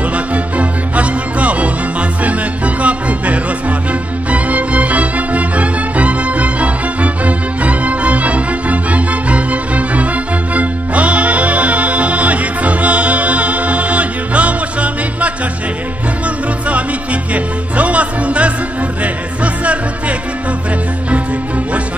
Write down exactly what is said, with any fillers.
la chiutoare, aș culca o numai sână cu capul pe rosmarin. Așa-i cu mândruța michiche, să o ascundă sub cure, să o sărute cât o vre. Uite cu oșa